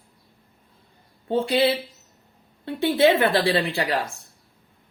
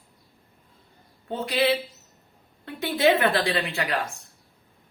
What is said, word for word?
Porque não entenderam verdadeiramente a graça.